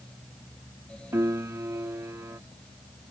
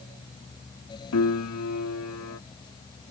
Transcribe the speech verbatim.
(no speech)